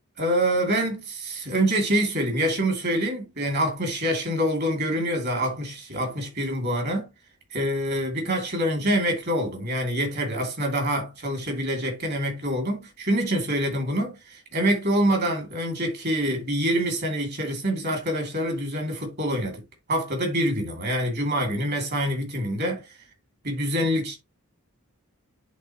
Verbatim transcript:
Ee, Ben önce şeyi söyleyeyim, yaşımı söyleyeyim. Ben altmış yaşında olduğum görünüyor zaten. altmış altmış birim bu ara. Ee, birkaç yıl önce emekli oldum. Yani yeterli. Aslında daha çalışabilecekken emekli oldum. Şunun için söyledim bunu. Emekli olmadan önceki bir yirmi sene içerisinde biz arkadaşlarla düzenli futbol oynadık. Haftada bir gün ama. Yani cuma günü mesainin bitiminde bir düzenlilik.